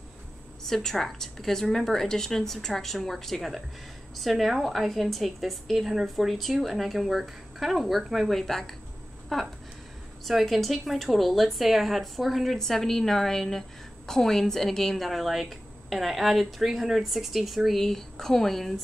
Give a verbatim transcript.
subtract, because remember, addition and subtraction work together. So now I can take this eight hundred forty-two and I can work, kind of work my way back up. So I can take my total, let's say I had four hundred seventy-nine coins in a game that I like, and I added three hundred sixty-three coins